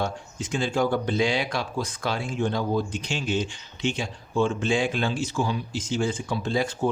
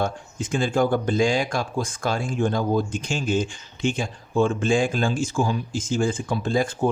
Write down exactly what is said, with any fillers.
इसके अंदर क्या होगा, ब्लैक आपको स्कारिंग जो है ना वो दिखेंगे, ठीक है। और ब्लैक लंग इसको हम इसी वजह से कम्प्लेक्स को